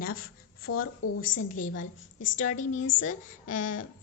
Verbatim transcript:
enough for ozone level. Study means uh,